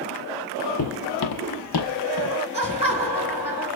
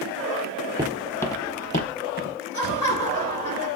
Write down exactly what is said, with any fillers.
(no speech)